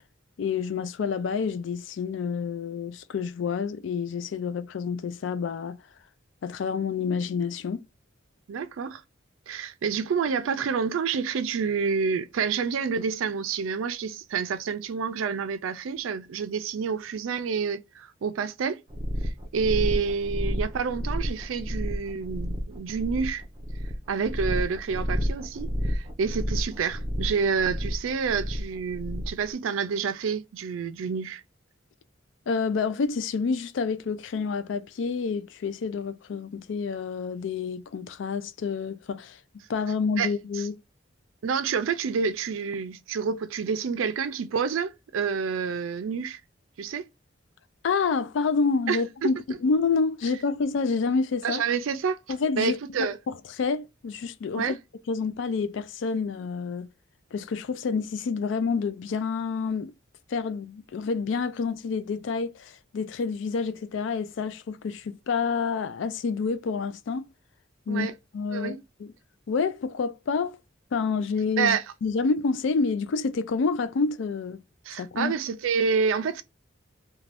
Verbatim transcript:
Et je m'assois là-bas et je dessine euh, ce que je vois et j'essaie de représenter ça bah, à travers mon imagination. D'accord. Mais du coup, moi, il n'y a pas très longtemps, j'ai fait du... Enfin, j'aime bien le dessin aussi, mais moi, je dess- enfin, ça faisait un petit moment que je n'en avais pas fait. Je, je dessinais au fusain et au pastel. Et il n'y a pas longtemps, j'ai fait du, du nu avec le, le crayon à papier aussi. Et c'était super. J'ai, euh, tu sais, euh, tu... je sais pas si tu en as déjà fait du, du nu. Euh, bah, en fait, c'est celui juste avec le crayon à papier et tu essaies de représenter euh, des contrastes, euh, enfin, pas vraiment Ben, des... non, tu, en fait, tu, dé- tu, tu, rep- tu dessines quelqu'un qui pose euh, nu, tu sais? Ah, pardon, j'ai pas compris. Non, non, non, j'ai pas fait ça, j'ai jamais fait T'as ça. jamais fait ça? En fait, Ben je fais écoute, pas de euh, portrait, juste, de- en fait, ouais, je ne présente pas les personnes euh, parce que je trouve que ça nécessite vraiment de bien faire, en fait, bien représenter les détails des traits de visage, et cetera. Et ça, je trouve que je suis pas assez douée pour l'instant. Mais ouais, ouais, euh, ouais. ouais, pourquoi pas? Enfin, j'ai j'ai Ben, jamais pensé, mais du coup, c'était comment? Raconte, euh, ça ah, compte. ben c'était, en fait,